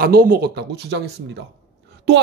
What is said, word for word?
나눠 먹었다고 주장했습니다.